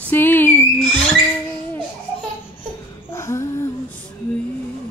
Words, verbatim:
Sing.